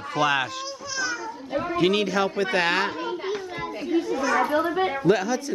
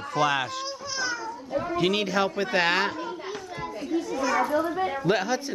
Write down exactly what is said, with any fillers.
Flash. Do you need help with that? Let Hudson